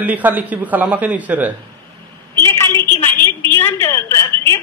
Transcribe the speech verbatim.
लिखा लिखिबो खालामाखै नोंसोरो लेखा लिखि माने बियो होनदों